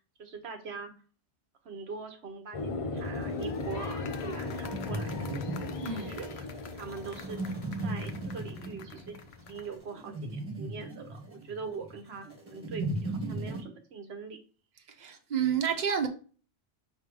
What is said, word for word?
就是大家很多从巴基斯坦啊、尼泊尔、斯里兰卡过来的同学，他们都是在这个领域其实已经有过好几年经验的了。我觉得我跟他们对比好像没有什么竞争力。嗯，那这样的